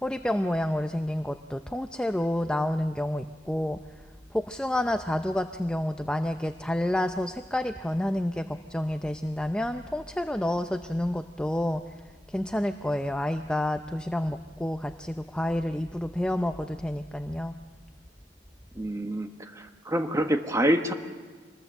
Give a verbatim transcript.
호리병 모양으로 생긴 것도 통째로 나오는 경우 있고, 복숭아나 자두 같은 경우도 만약에 잘라서 색깔이 변하는 게 걱정이 되신다면 통째로 넣어서 주는 것도 괜찮을 거예요. 아이가 도시락 먹고 같이 그 과일을 입으로 베어 먹어도 되니까요. 음, 그럼 그렇게 과일처럼